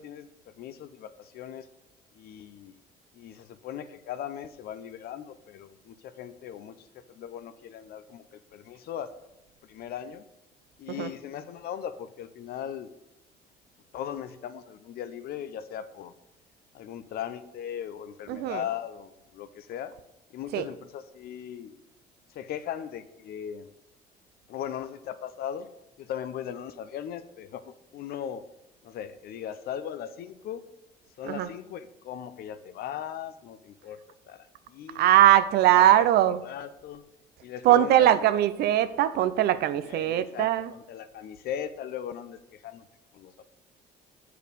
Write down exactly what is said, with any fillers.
tienes permisos, dilataciones y, y se supone que cada mes se van liberando, pero mucha gente o muchos jefes luego no quieren dar como que el permiso hasta el primer año y uh-huh. se me hace mala onda porque al final todos necesitamos algún día libre, ya sea por algún trámite o enfermedad uh-huh. o lo que sea, y muchas sí. empresas sí se quejan de que, bueno, no sé si te ha pasado, yo también voy de lunes a viernes, pero uno, no sé, que digas, salgo a las cinco, son uh-huh. las cinco y como que ya te vas, no te importa estar aquí. Ah, claro. Rato, ponte la camiseta, ponte la camiseta. Exacto, ponte la camiseta, luego no andes quejándote